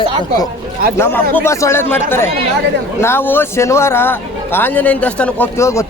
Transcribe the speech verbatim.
ನಮ್ಮ ಅಪ್ಪು ಬಸ್ ಒಳ್ಳೇದು ಮಾಡ್ತಾರೆ. ನಾವು ಶನಿವಾರ ಆಂಜನೇಯನ ದೇವಸ್ಥಾನಕ್ಕೆ ಹೋಗ್ತೀವೋ ಗೊತ್ತಿಲ್ಲ.